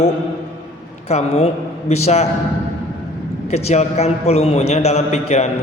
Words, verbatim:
kamu bisa kecilkan volumenya dalam pikiranmu.